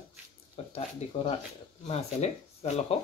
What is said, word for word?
fa ta di ko maasale sa loxo